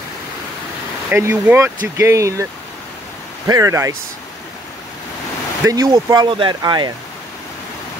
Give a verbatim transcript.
and you want to gain paradise, then you will follow that ayah.